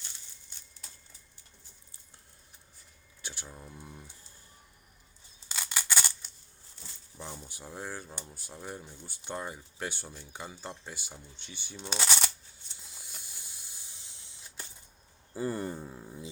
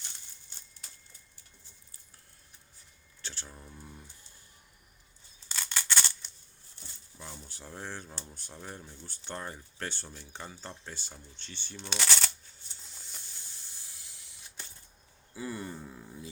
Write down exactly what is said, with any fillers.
Chacham. Vamos a ver, vamos a ver. Me gusta el peso, me encanta. Pesa muchísimo. Mm, mi